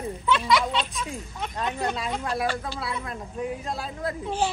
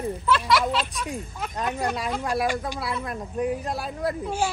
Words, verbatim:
line वाला line वाला line वाला